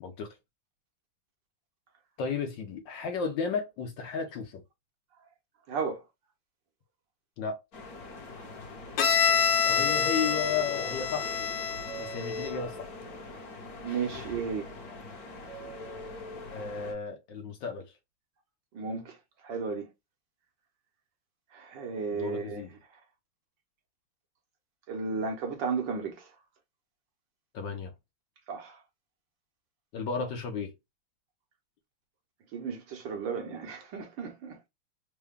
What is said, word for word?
منطقي. طيب يا سيدي، حاجة قدامك واستحالة تشوفه. هوا. لا. هي هي هي صح، بس هي مش دي الإجابة الصح. مش ايه؟ آه المستقبل. ممكن، حلوة دي. دورك يا إيه... سيدي. العنكبوت عنده كام رجل؟ تمانية. صح. البقرة بتشرب ايه؟ أكيد مش بتشرب لبن يعني.